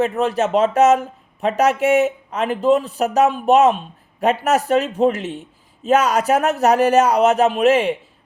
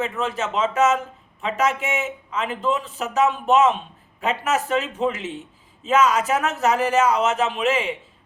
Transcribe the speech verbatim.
पेट्रोलच्या बॉटल, फटाके आणि दोन सदाम बॉम्ब घटनास्थळी फोडली. या अचानक झालेल्या आवाजामुळे